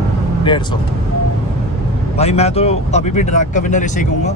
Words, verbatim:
डेढ़ सौ। भाई मैं तो अभी भी ड्रैग का विनर इसे कहूँगा।